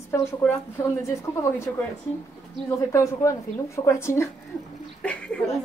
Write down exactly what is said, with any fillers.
pain au chocolat. On a dit est-ce qu'on peut avoir une chocolatine? Ils nous ont fait pain au chocolat, on a fait non, chocolatine. Voilà.